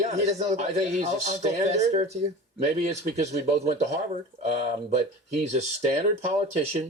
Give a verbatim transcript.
He doesn't look like I think he's a standard. To you? Maybe it's because we both went to Harvard, um, but he's a standard politician.